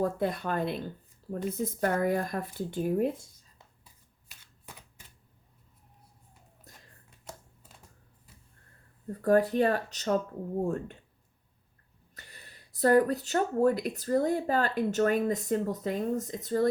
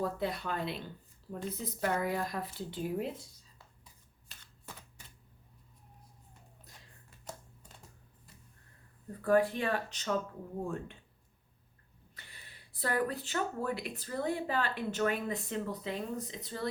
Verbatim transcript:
what they're hiding. What does this barrier have to do with? We've got here chop wood. So with chop wood, it's really about enjoying the simple things. It's really